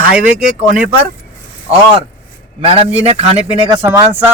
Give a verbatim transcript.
highway के कोने पर और मैडम जी ने खाने पीने का सामान सा